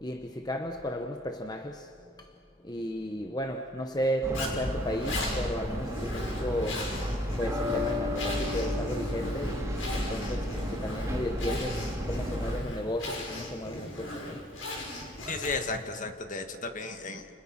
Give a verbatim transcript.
identificarnos con algunos personajes. Y bueno, no sé cómo está en tu país, pero al menos en México pues el tema narcotráfico es algo vigente, entonces que también medio entiendes cómo se mueven los negocios y cómo se mueven las cosas. Sí, sí, exacto, exacto. De hecho también en,